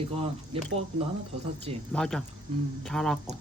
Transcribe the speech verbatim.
이거 예뻐갖고 너 하나 더 샀지? 맞아. 음. 잘 왔고.